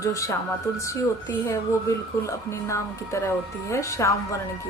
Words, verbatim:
जो श्यामा तुलसी होती है वो बिल्कुल अपने नाम की तरह होती है, श्याम वर्ण की